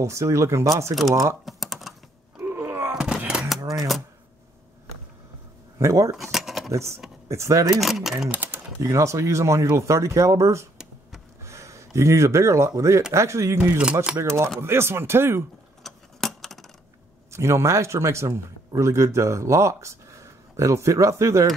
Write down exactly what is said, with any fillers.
Silly looking bicycle lock. Turn it around. And it works. It's it's that easy, and you can also use them on your little thirty calibers. You can use a bigger lock with it. Actually, you can use a much bigger lock with this one too. You know, Master makes some really good uh, locks that'll fit right through there.